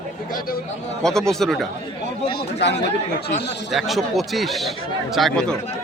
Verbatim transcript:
কত বছর ওটা? একশো পঁচিশ। চায় কত?